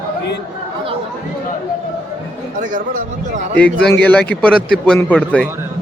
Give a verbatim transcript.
एक जण गेला की परत ते बंद पडतंय.